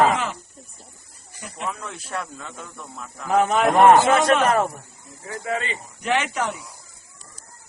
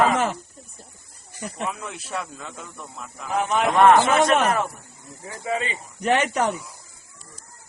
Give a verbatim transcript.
કોમનો હિસાબ ન કરું તો માતા જય તારી જય તારી